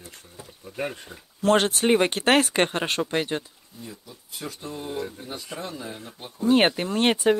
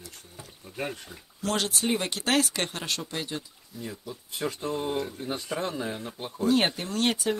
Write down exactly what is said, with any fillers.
Это подальше. Может, слива китайская хорошо пойдет? Нет, вот все, что иностранное, на плохое. Нет, имеется в виду.